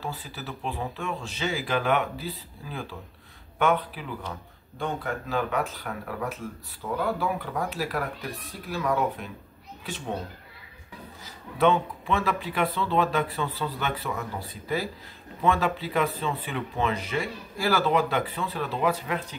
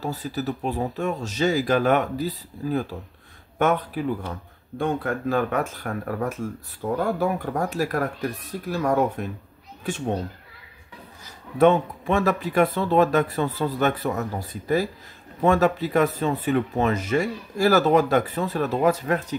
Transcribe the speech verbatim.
Densité de pesanteur G égale à dix newtons par kilogramme. دونك عندنا ربعة الخان ربعة السطورة، دونك ربعة لي كاركتيرستيك اللي معروفين كتبوهم. Donc point d'application, droite d'action, sens d'action, intensité. Point d'application c'est le point G et la droite d'action c'est la droite verticale.